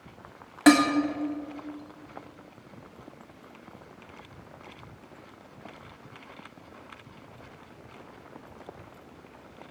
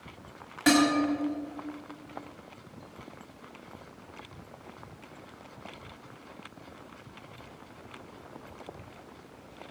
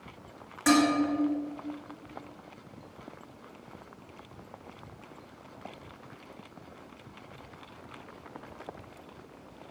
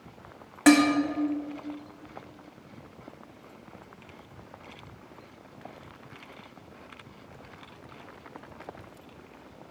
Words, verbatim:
(no speech)